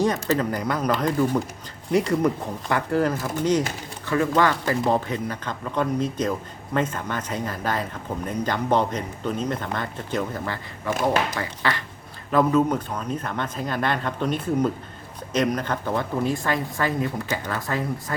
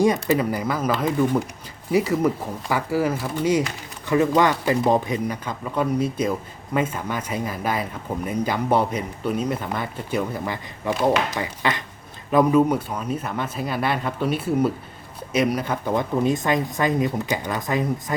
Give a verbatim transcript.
นี่เป็นแบบไหนบ้างเราให้ดูหมึกนี่คือหมึกของปาร์เกอร์นะครับนี่เขาเรียกว่าเป็นบอลเพนนะครับแล้วก็มีเจลไม่สามารถใช้งานได้นะครับผมเน้นย้ำบอลเพนตัวนี้ไม่สามารถจะเจลไม่สามารถเราก็ออกไปอ่ะเรามาดูหมึกสองอันนี้สามารถใช้งานได้นะครับตัวนี้คือหมึก เอ็ม นะครับแต่ว่าตัวนี้ไส้ไส้นี้ผมแกะแล้วไส้ไส้